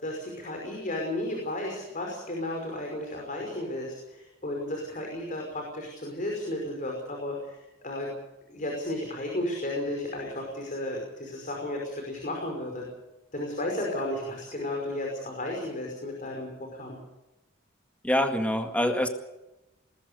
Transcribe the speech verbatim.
dass die K I ja nie weiß, was genau du eigentlich erreichen willst und dass K I da praktisch zum Hilfsmittel wird, aber, äh, jetzt nicht eigenständig einfach diese diese Sachen jetzt für dich machen würde. Denn es weiß ja gar nicht, was genau du jetzt erreichen willst mit deinem Programm. Ja, genau. Also, es